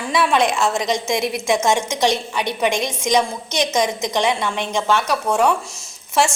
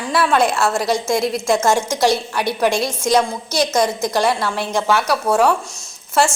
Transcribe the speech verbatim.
அண்ணாமலை அவர்கள் தெரிவித்த கருத்துக்களின் அடிப்படையில் சில முக்கிய கருத்துக்களை நம்ம இங்கே பார்க்க போகிறோம். ஃபர்ஸ்ட்